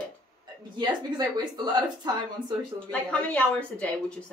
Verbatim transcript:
Yes, because I waste a lot of time on social media. Like, how many hours a day would you say?